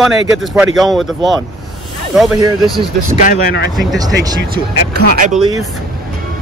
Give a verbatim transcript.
want to get this party going with the vlog. So over here, this is the Skyliner. I think this takes you to Epcot, I believe.